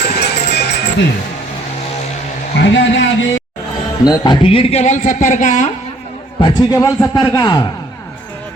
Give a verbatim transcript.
आगे आगे आगे टिकट केवल सत्तर का, पर्ची केवल सत्तर का।